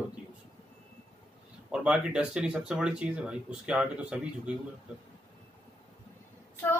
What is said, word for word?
होती है उसमें। और बाकी डेस्टिनी सबसे बड़ी चीज है भाई, उसके आगे तो सभी झुके हुए हैं। So